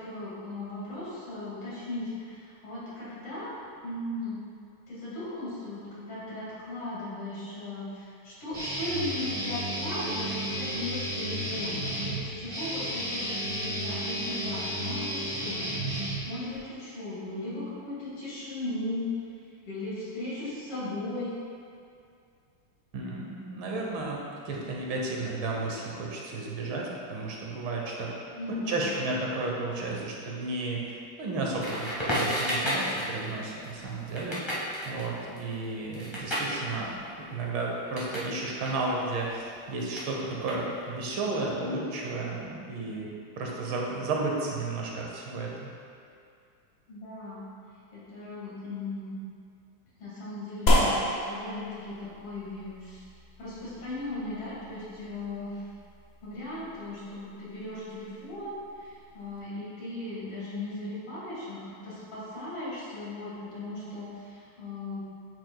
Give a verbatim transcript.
вопрос э, уточнить. Вот когда м, ты задумывался, вот когда ты откладываешь, э, что, что именно ты откладываешь, когда ты идешь в регион? То есть чего вот хотелось бы избра- избежать? Может быть, ссор, может быть, учебу, либо какую-то тишину, или встречу с собой. Наверное, каких-то негативных, да, мыслей хочется избежать, потому что бывает, что ну, чаще у меня такое получается, что дни, ну, не особо там хорошие эмоции привносят на самом деле. Вот. И действительно, иногда просто ищешь канал, где есть что-то такое веселое, улыбчивое, и просто заб- забыться немножко от всего этого. Да, это м, на самом деле довольно-таки такой распространенный, да, то есть э, вариант, э, что вот ты берешь телефон, э, и ты даже не залипаешь, а как-то спасаешься, вот, потому что э,